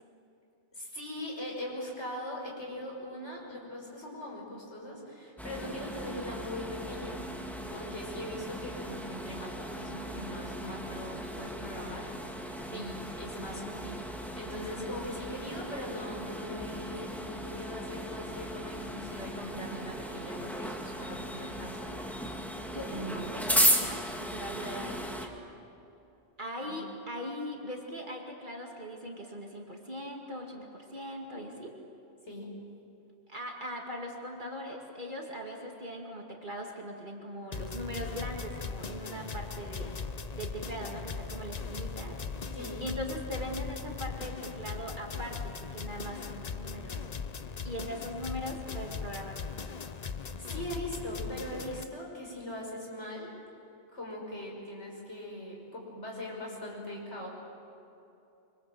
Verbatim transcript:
Sí, he, he buscado, he querido una, lo que pasa es que son como muy costosas, pero no quiero tener una muy pequeña, porque sí he visto que me mandan más cuando el puedo programar y es más útil. Entonces como que sí he querido, pero no, no ha sido más que estoy comprando la Ahí, ahí, ¿ves que hay teclados que dicen que son de cien por ciento, ochenta por ciento y así? Sí. Ah, ah, para los contadores, ellos a veces tienen como teclados que no tienen como los números grandes, como en una parte de, del teclado, ¿no? Que está como la esquinita. Sí. Y entonces te venden esa parte del teclado aparte, que nada más son los números. Y entre esos números puedes programar. Sí he visto, pero he visto que si lo haces mal, como que tienes que, va a ser bastante caótico.